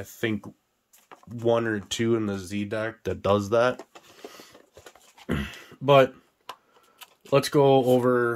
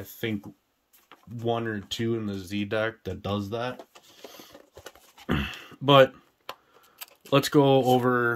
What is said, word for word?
I think one or two in the Z deck that does that. But let's go over